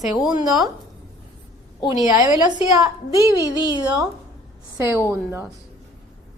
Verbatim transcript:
Segundo, unidad de velocidad dividido segundos.